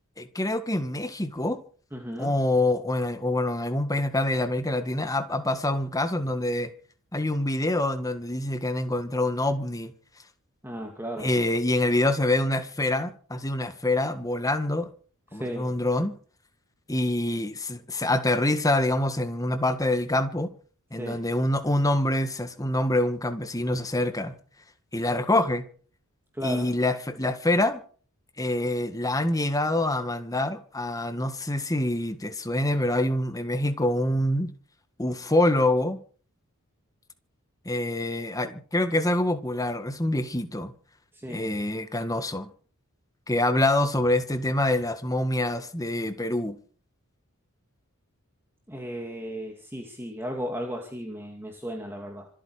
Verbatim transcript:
eh, creo que en México Ujú. o, o, en, o bueno, en algún país acá de América Latina ha, ha pasado un caso en donde hay un video en donde dice que han encontrado un ovni. Ah, claro. Eh, y en el video se ve una esfera, así una esfera volando, como si fuera Sí. un dron, y se, se aterriza, digamos, en una parte del campo en Sí. donde un, un hombre, se ac- un hombre, un campesino se acerca y la recoge. Y Claro. la, esf- la esfera eh, la han llegado a mandar a, no sé si te suene, pero hay un, en México un ufólogo, eh, ah, creo que es algo popular, es un viejito, Sí. eh, canoso, que ha hablado sobre este tema de las momias de Perú. Eh, sí, sí, algo, algo así me, me suena, la verdad.